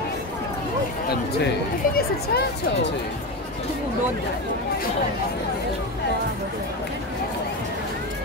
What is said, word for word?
And tea. I think it's a turtle. And tea.